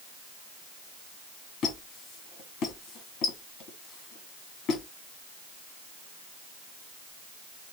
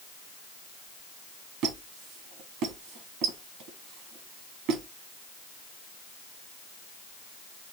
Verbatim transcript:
(no speech)